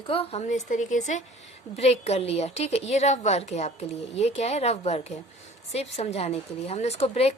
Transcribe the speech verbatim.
को हमने इस तरीके से ब्रेक कर लिया, ठीक है। ये रफ वर्क है आपके लिए, ये क्या है, रफ वर्क है, सिर्फ समझाने के लिए हमने इसको ब्रेक